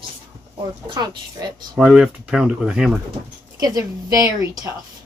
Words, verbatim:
or conch strips. Why do we have to pound it with a hammer? Because they're very tough.